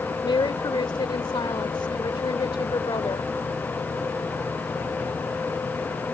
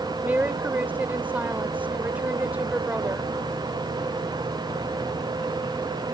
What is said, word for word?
Mary perused it in silence and returned it to her brother.